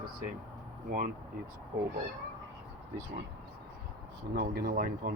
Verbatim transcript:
the same one, it's oval, this one. So now we're gonna line it on